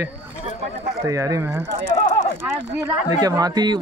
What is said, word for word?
तैयारी में है। देखिए भांति